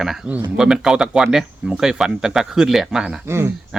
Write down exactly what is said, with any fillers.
นะว่ามันเก่าตะกอนเนี่ยมันเคยฝันตั้งแต่ขึ้นแหลกมากนะ